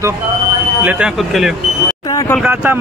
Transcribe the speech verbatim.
तो लेते हैं खुद के लिए। कोलकाता